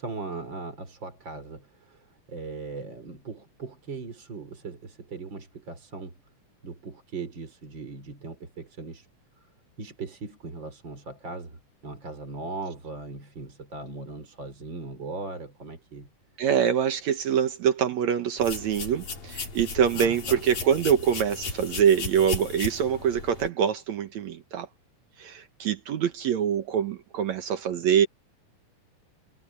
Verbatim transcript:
relação à sua casa, é, por, por que isso? Você, você teria uma explicação do porquê disso, de, de ter um perfeccionismo específico em relação à sua casa? É uma casa nova, enfim, você está morando sozinho agora? Como é que... É, eu acho que esse lance de eu estar morando sozinho, e também porque quando eu começo a fazer, e eu, isso é uma coisa que eu até gosto muito em mim, tá? Que tudo que eu com- começo a fazer,